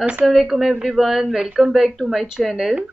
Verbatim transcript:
Assalamualaikum everyone, welcome back to my channel.